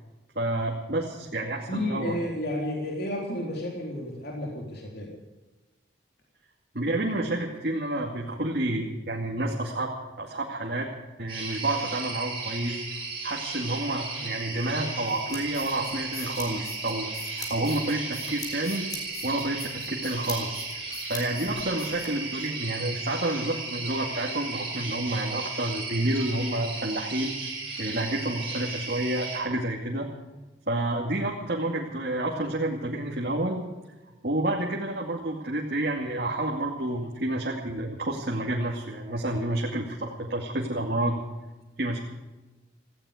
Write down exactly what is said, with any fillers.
فبس يعني احسن في الاول. إيه يعني ايه إيه اكتر المشاكل اللي بتقابلك وانت شغال؟ بيقابلني مشاكل كتير ان انا بيدخل لي يعني ناس اصحاب اصحاب حالات، آه، مش بعرف اتعامل معاهم كويس. حاسس ان هم يعني دماغ او عقليه وانا عقليه تاني خالص، او او هم طريقه تفكير تاني وانا طريقه تفكير تاني خالص. فيعني دي اكتر المشاكل اللي بتواجهني. يعني ساعات انا مش بفهم اللغه بتاعتهم بحكم ان هم يعني اكتر بيميلوا ان هم فلاحين، آه، لهجتهم مختلفه شويه حاجه زي كده. فدي اكتر مواجهه اكتر مشاكل بتواجهني في الاول. وبعد كده برضه ابتديت ايه يعني احاول برضه في مشاكل تخص المجال نفسه. يعني مثلا في مشاكل في تشخيص الامراض، في مشاكل